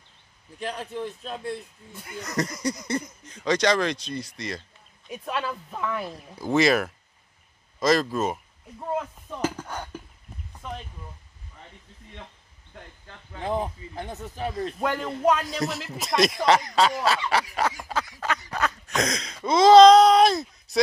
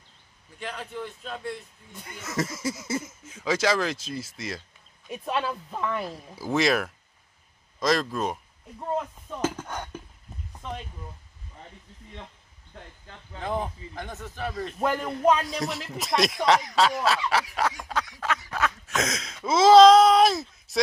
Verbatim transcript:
You can ask you how strawberry tree stay. How strawberry tree stay? It's on a vine. Where? How it grow? It grows so. So it grow. No, I'm not a strawberry. Well, the one them when me pick a so it grow. Why?